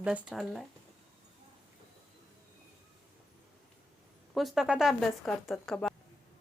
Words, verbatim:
अभ्यास चाललाय. पुस्तकात अभ्यास करतात का?